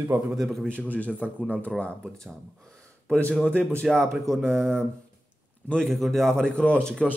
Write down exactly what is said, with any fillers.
proprio il tempo capisce così senza alcun altro lampo, diciamo. Poi nel secondo tempo si apre con eh, noi che continuiamo a fare i cross, i cross